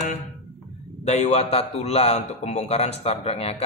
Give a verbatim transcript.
Daiwa Tatula untuk pembongkaran Star Trek-nya